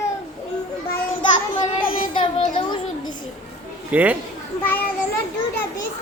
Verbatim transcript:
কে